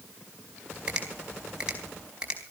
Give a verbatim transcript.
(no speech)